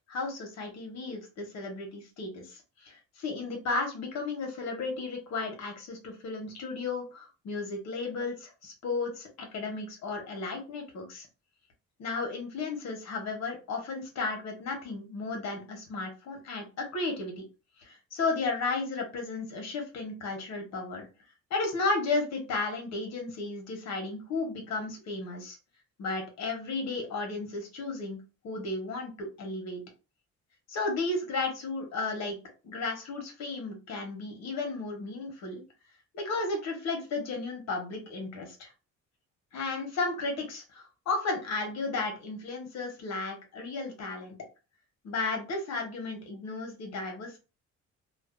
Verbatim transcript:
how society views the celebrity status. See, in the past, becoming a celebrity required access to film studio, music labels, sports, academics, or elite networks. Now, influencers, however, often start with nothing more than a smartphone and a creativity. So, their rise represents a shift in cultural power. It is not just the talent agencies deciding who becomes famous, but everyday audiences choosing who they want to elevate. So, these grassroots, uh, like grassroots fame can be even more meaningful because it reflects the genuine public interest. And some critics often argue that influencers lack real talent, but this argument ignores the diverse